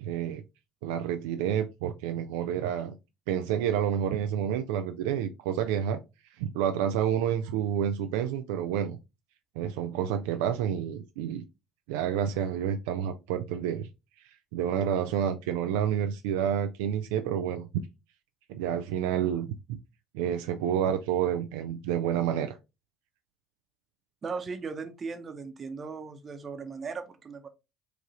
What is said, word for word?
eh, la retiré porque mejor era, pensé que era lo mejor en ese momento, la retiré, y cosa que ajá, lo atrasa uno en su, en su pensum, pero bueno, eh, son cosas que pasan y, y ya gracias a Dios estamos a puertas de, de una graduación, aunque no en la universidad que inicié, pero bueno, ya al final eh, se pudo dar todo de, en- de buena manera. No, sí, yo te entiendo, te entiendo de sobremanera porque me, pa-